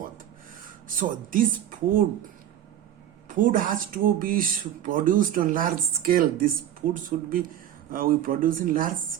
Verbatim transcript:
So this food, food has to be produced on large scale. This food should be uh, we produce in large